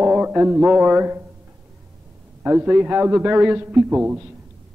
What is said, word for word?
more and more as they have the various peoples